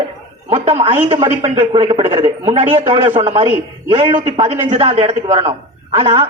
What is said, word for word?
மொத்தம் ஐந்து மதிப்பெண்கள் குறைக்கப்படுகிறது. முன்னாடியே தோழர் சொன்ன மாதிரி எழுநூத்தி பதினஞ்சு தான் அந்த இடத்துக்கு வரணும். ஆனா